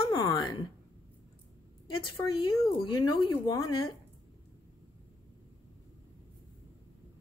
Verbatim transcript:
Come on. It's for you. You know you want it.